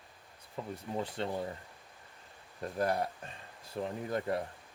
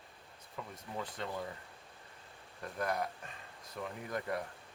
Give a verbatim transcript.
It's probably more similar to that. So I need like a